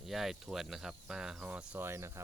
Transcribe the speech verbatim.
ย่ายทวดนะครับมาห่อซอยนะครับ